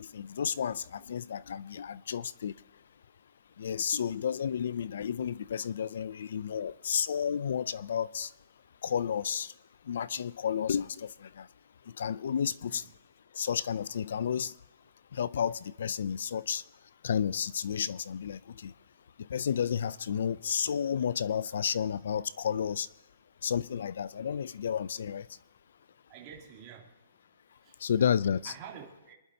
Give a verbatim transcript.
things. Those ones are things that can be adjusted. Yes, so it doesn't really mean that even if the person doesn't really know so much about colors, matching colors and stuff like that, you can always put such kind of thing. You can always help out the person in such kind of situations and be like, okay, the person doesn't have to know so much about fashion, about colors, something like that. I don't know if you get what I'm saying, right? I get you, yeah. So that's that. I had a friend.